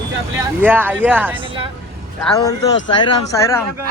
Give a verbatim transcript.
या या काय बोलतो साईराम साईराम